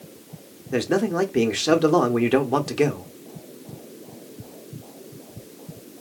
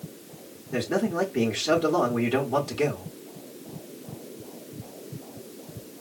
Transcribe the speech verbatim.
There's nothing like being shoved along when you don't want to go.